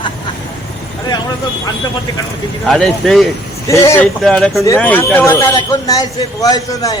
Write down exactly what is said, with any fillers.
আরে আমরা তো পান্তা পাতে কাটতে আরে সেই সেই সেইটা এখন নাই এখন নাই সে বয়স নাই